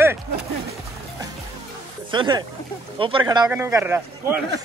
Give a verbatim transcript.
सुन ऊपर खड़ा होकर नहीं कर रहा।